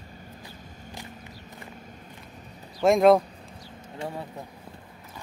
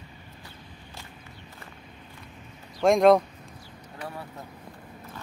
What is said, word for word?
Fue, entró.